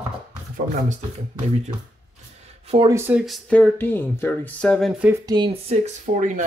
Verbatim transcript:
if I'm not mistaken, maybe two. forty-six, thirteen, thirty-seven, fifteen, six, forty-nine.